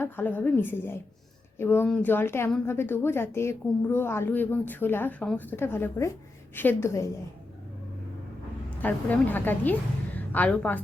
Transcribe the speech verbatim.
ভালোভাবে মিশে যায়। এবং জলটা এমনভাবে দেবো যাতে কুমড়ো, আলু এবং ছোলা সমস্তটা ভালো করে সেদ্ধ হয়ে যায়। তারপরে আমি ঢাকা দিয়ে আরও পাঁচ